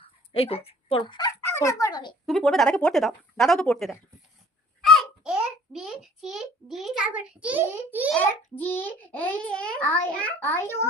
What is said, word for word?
এই তো পড়ো, তুমি পড়বে, দাদাকে পড়তে দাও, দাদাও তো পড়তে দাও। A B C D E F G H I I